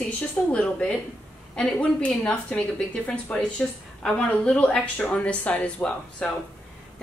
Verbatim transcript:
It's just a little bit, and it wouldn't be enough to make a big difference, but it's just, I want a little extra on this side as well. So